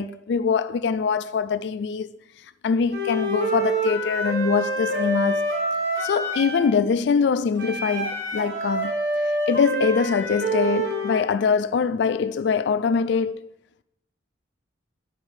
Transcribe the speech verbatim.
we wa- we can watch for the T Vs, and we can go for the theater and watch the cinemas. So even decisions are simplified, like um, it is either suggested by others or by it's by automated